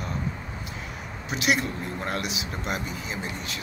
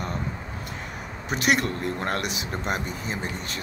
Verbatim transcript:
Um, particularly when I listen to Bobby Hemmett, he's just